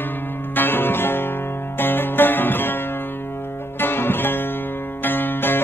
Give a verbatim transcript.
(no speech)